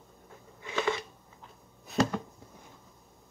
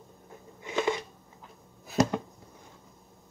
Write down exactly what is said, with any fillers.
(no speech)